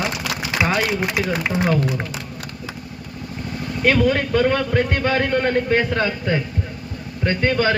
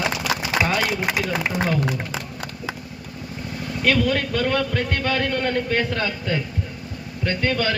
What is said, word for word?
ತಾಯಿ ಹುಟ್ಟಿದಂತಹ ಊರು. ಈ ಊರಿಗೆ ಬರುವ ಪ್ರತಿ ಬಾರಿನೂ ನನಗೆ ಬೇಸರ ಆಗ್ತಾ ಇತ್ತು. ಪ್ರತಿ ಬಾರಿ